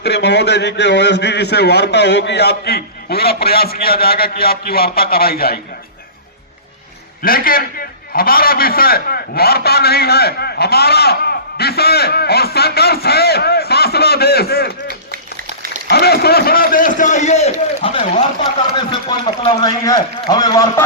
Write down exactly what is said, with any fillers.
महोदय जी के ओएसडी जी से वार्ता होगी, आपकी पूरा प्रयास किया जाएगा कि आपकी वार्ता कराई जाएगी। लेकिन हमारा विषय वार्ता नहीं है, हमारा विषय और संघर्ष है शासनादेश। हमें शासनादेश चाहिए, हमें वार्ता करने से कोई मतलब नहीं है, हमें वार्ता